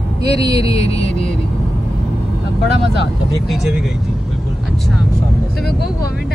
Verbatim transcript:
ये रही ये रही ये रही ये रही ये रही अब बड़ा मजा आता है। एक नीचे भी गई थी बिल्कुल। अच्छा, तो मेरे को गवर्नमेंट